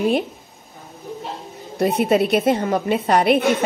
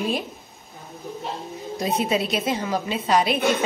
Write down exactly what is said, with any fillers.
लिए। तो इसी तरीके से हम अपने सारे इसी